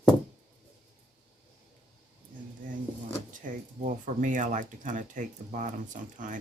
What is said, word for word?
And then you want to take, well, for me, I like to kind of take the bottom sometimes